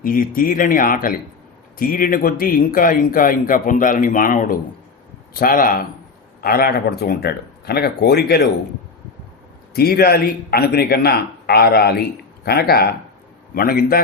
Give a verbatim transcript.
ఇది తీరని ఆకలి. తీరిన కొద్దీ ఇంకా ఇంకా ఇంకా పొందాలని మానవుడు చాలా ఆరాటపడుతూ ఉంటాడు. కనుక కోరికలు తీరాలి అనుకునే కన్నా ఆరాలి. కనుక మనకింత